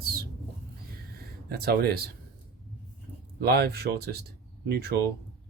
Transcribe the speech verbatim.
It's, that's how it is. Live, shortest, neutral,